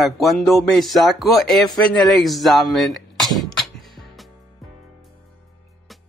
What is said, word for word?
Cuando me saco F en el examen.